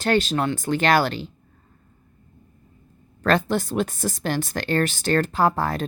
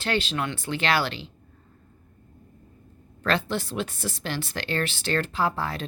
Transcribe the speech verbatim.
reputation on its legality. Breathless with suspense, the heirs stared pop-eyed